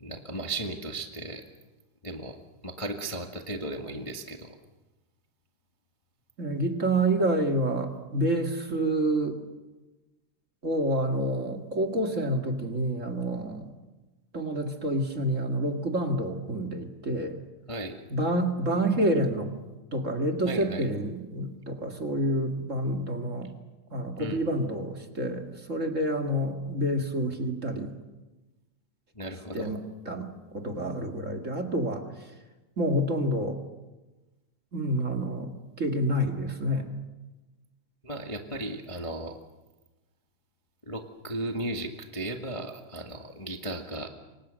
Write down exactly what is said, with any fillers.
なんかまあ趣味としてでも、まあ、軽く触った程度でもいいんですけど。えーギター以外はベースをあの高校生の時にあの友達と一緒にあのロックバンドを組んでいて、はいバン、バンヘイレンのとかレッド・はいはい。セッペリンとかそういうバンドの、あのコピーバンドをして、それであのベースを弾いたりなるしてほど。たことがあるぐらいで、あとはもうほとんど、うん、あの経験ないですね。まあやっぱりあのロックミュージックといえばあのギターか